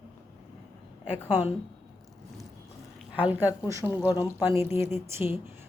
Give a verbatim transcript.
এখন হালকা কুসুম গরম পানি দিয়ে দিচ্ছি